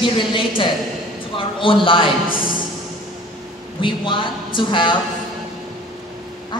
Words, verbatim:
be related to our own lives. We want to have a